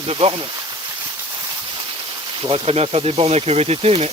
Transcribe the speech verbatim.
de bornes. Je pourrais très bien faire des bornes avec le V T T, mais